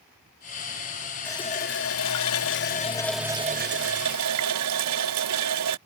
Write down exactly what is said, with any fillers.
(no speech)